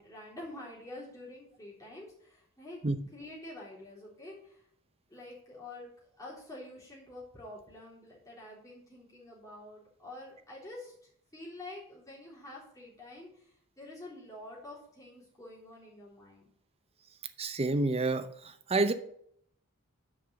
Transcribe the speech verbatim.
random ideas during free times, like Mm. creative ideas, okay? Like, or a solution to a problem that I've been thinking about. Or I just feel like when you have free time, there is a lot of things going on in your mind. Same here. I just